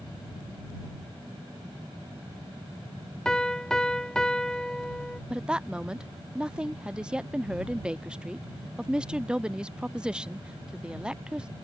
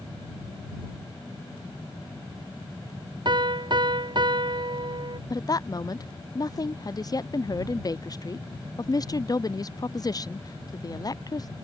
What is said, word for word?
But at that moment, nothing had as yet been heard in Baker Street of Mister Daubeny's proposition to the Electress